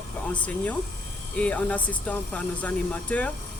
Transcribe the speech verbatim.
enseignants et en assistant par nos animateurs